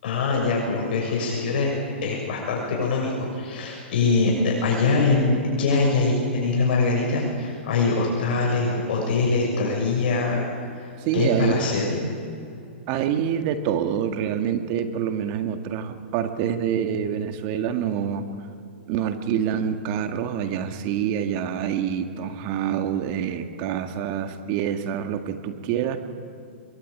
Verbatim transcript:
Ah, ya, como que ejerciciones es bastante económico. Y eh, allá en, ¿qué hay ahí en Isla Margarita? ¿Hay hostales, hoteles, estadía? ¿Qué Sí, hay para hay, hacer? hay de todo, realmente, por lo menos en otras partes de Venezuela no, no alquilan carros, allá sí, allá hay townhouse, eh, casas, piezas, lo que tú quieras.